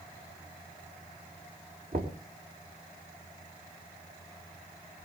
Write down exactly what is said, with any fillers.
(no speech)